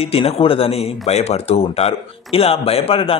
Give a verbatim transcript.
తినకూడదని భయపడుతూ ఉంటారు. ఇలా భయపడడానికి